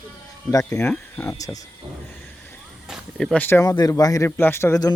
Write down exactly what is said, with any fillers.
ডাকতে, হ্যাঁ আচ্ছা আচ্ছা। এই পাশটা আমাদের বাহিরে প্লাস্টারের জন্য